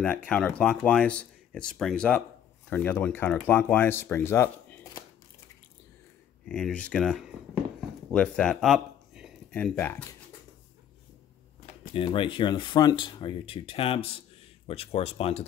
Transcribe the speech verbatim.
that counterclockwise, it springs up. Turn the other one counterclockwise, springs up. And you're just gonna lift that up and back. And right here in the front are your two tabs, which correspond to